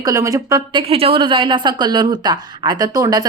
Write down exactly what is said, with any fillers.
Colour म्हणजे प्रत्येक ह्याच्यावर जायला असा कलर होता. आता तोंडाचा